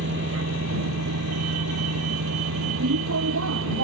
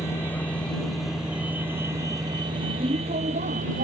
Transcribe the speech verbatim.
(no speech)